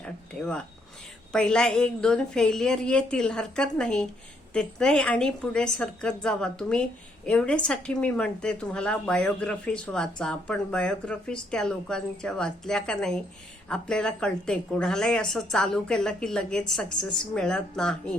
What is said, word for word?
ठेवा. पहिला एक दोन फेलियर येतील, हरकत नाही, तिथनंही आणि पुढे सरकत जावा तुम्ही. एवढ्यासाठी मी म्हणते तुम्हाला बायोग्राफीज वाचा. आपण बायोग्राफीज त्या लोकांच्या वाचल्या का नाही आपल्याला कळते. कोणालाही असं चालू केलं की लगेच सक्सेस मिळत नाही.